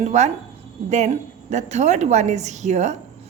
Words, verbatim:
one, then the third one is here,